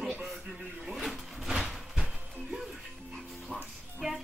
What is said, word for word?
Yes.